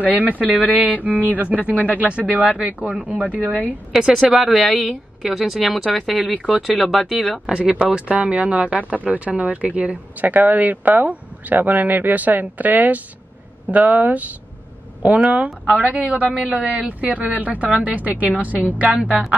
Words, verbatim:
Ayer me celebré mis doscientas cincuenta clases de barre con un batido de ahí. Es ese bar de ahí que os enseña muchas veces el bizcocho y los batidos. Así que Pau está mirando la carta, aprovechando a ver qué quiere. Se acaba de ir Pau, se va a poner nerviosa en tres, dos, uno. Ahora que digo también lo del cierre del restaurante este, que nos encanta,